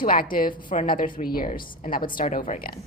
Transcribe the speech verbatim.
too active for another three years, and that would start over again.